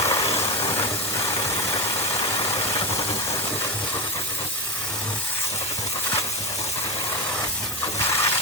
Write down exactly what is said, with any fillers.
(no speech)